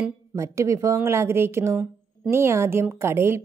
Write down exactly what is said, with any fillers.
മറ്റു വിഭവങ്ങൾ ആഗ്രഹിക്കുന്നു. നീ ആദ്യം കടയിൽ